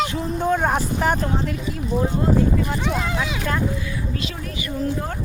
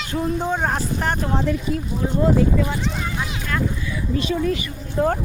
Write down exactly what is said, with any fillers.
সুন্দর রাস্তা, তোমাদের কি বলবো, দেখতে পাচ্ছ আকাশটা ভীষণই সুন্দর।